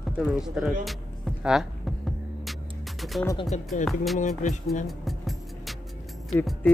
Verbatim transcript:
Ito may strap. Ha? Ito matangkad ka. Tignan mo nga yung presyo niyan. fifty